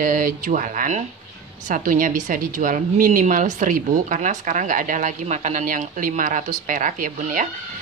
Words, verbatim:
e, jualan. Satunya bisa dijual minimal seribu karena sekarang nggak ada lagi makanan yang lima ratus perak ya bun ya.